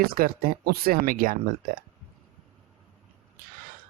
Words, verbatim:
करते हैं उससे हमें ज्ञान मिलता है।